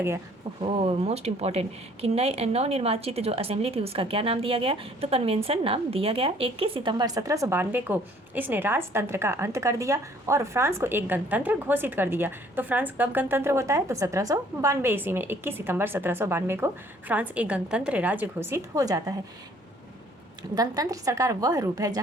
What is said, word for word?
गया। ओहो, most important कि नई नवनिर्वाचित जो असेंबली थी उसका क्या नाम दिया गया, तो कन्वेंशन नाम दिया गया। इक्कीस सितंबर सत्रह सौ बानवे को इसने राजतंत्र का अंत कर दिया और फ्रांस को एक गणतंत्र घोषित कर दिया। तो फ्रांस कब गणतंत्र होता है, तो सत्रह सौ बानवे ईस्वी में इक्कीस सितंबर सत्रह सौ बानवे को फ्रांस एक गणतंत्र राज्य घोषित हो जाता है। गणतंत्र सरकार वह रूप है